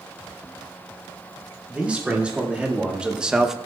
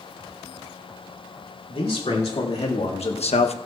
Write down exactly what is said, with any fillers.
These springs form the headwaters of the South